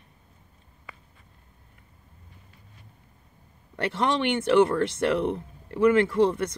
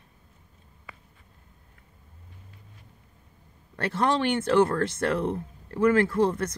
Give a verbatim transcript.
Like, Halloween's over, so it would have been cool if this